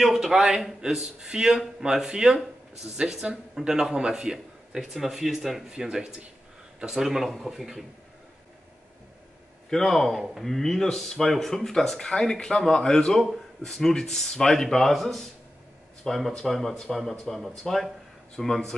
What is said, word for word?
vier hoch drei ist vier mal vier, das ist sechzehn, und dann nochmal mal vier. sechzehn mal vier ist dann vierundsechzig. Das sollte man noch im Kopf hinkriegen. Genau, minus zwei hoch fünf, da ist keine Klammer, also ist nur die zwei die Basis. zwei mal zwei mal zwei mal zwei mal zwei. So, wenn man es